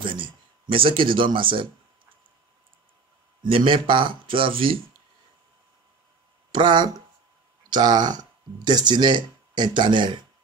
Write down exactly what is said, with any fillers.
venir. Mais ce que te donne Marcel, ne mets pas, tu as vu, prends ta destinée internelle.